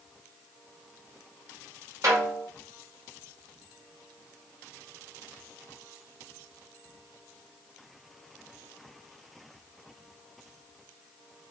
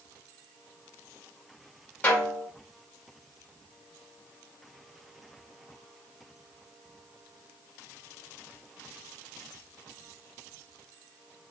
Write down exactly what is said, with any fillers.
(no speech)